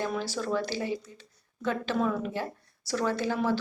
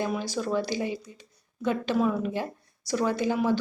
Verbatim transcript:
त्यामुळे सुरुवातीला हे पीठ घट्ट मळून घ्या. सुरुवातीला मधून